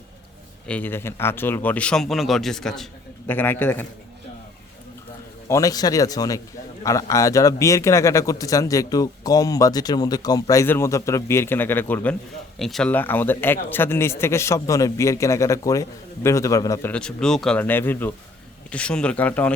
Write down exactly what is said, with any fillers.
এই যে দেখেন আঁচল বডি সম্পূর্ণ গর্জিয়াস কাজ। দেখেন আরেকটা দেখেন, অনেক শাড়ি আছে অনেক। আর যারা বিয়ের কেনাকাটা করতে চান, যে একটু কম বাজেটের মধ্যে কম প্রাইসের মধ্যে আপনারা বিয়ের কেনাকাটা করবেন, ইনশাল্লাহ আমাদের এক ছাদের নিচ থেকে সব ধরনের বিয়ের কেনাকাটা করে বের হতে পারবেন আপনারা। এটা হচ্ছে ব্লু কালার, নেভি ব্লু, এটা সুন্দর কালারটা।